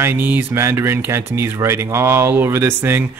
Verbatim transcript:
Chinese, Mandarin, Cantonese writing all over this thing.